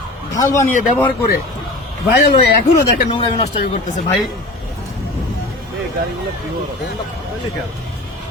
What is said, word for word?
ঢাল বানিয়ে ব্যবহার করে ভাইরাল হয়ে এখনো দেখেন নোংরামি নষ্ট করতেছে ভাই।